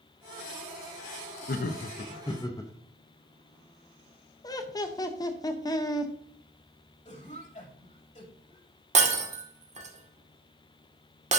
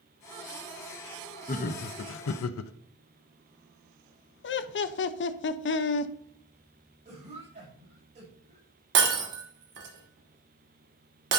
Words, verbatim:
(no speech)